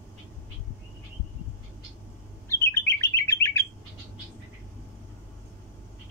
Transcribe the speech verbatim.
(no speech)